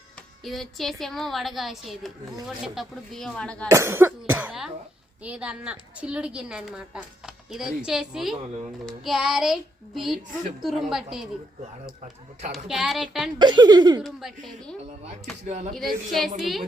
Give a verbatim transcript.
ఇది వచ్చేసేమో వడగాసేది వండేటప్పుడు బియ్యం వడగాలి చూడగా ఏదన్నా చిల్లుడి గిన్నె అనమాట. ఇది వచ్చేసి carrot beetroot తురుంబట్టేది, carrot and beetroot తురుంబట్టేది. ఇది వచ్చేసి